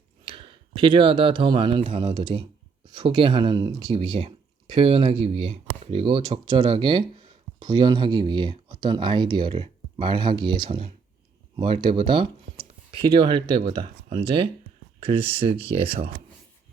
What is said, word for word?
필요하다, 더 많은 단어들이 소개하기 위해, 표현하기 위해, 그리고 적절하게 구현하기 위해 어떤 아이디어를 말하기 위해서는 뭐 할 때보다? 필요할 때보다. 언제? 글쓰기에서